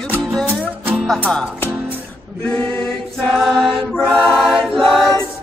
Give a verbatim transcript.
You be there? Haha. Big time bright lights.